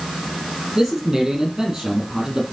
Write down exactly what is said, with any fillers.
This is merely an adventure on the part of the